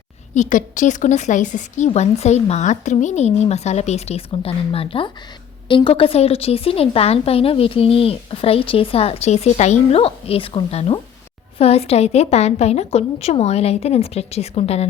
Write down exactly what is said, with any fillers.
ఈ కట్ చేసుకున్న స్లైసెస్కి one side మాత్రమే నేను ఈ మసాలా పేస్ట్ వేసుకుంటానన్నమాట. ఇంకొక సైడ్ వచ్చేసి నేను ప్యాన్ పైన వీటిని ఫ్రై చేసా చేసే టైంలో వేసుకుంటాను. ఫస్ట్ అయితే ప్యాన్ పైన కొంచెం ఆయిల్ అయితే నేను స్ప్రెడ్ చేసుకుంటాను.